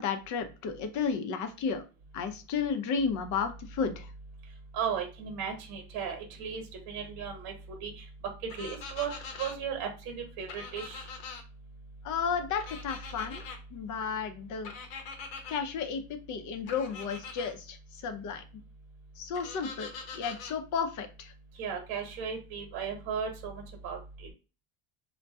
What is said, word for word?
that trip to Italy last year. I still dream about the food. Oh, I can imagine it. Uh, Italy is definitely on my foodie bucket list. What was your absolute favorite dish? Uh, that's a tough one, but the cashew A P P in Rome was just sublime. So simple, yet so perfect. Yeah, cashew peep. I have heard so much about it.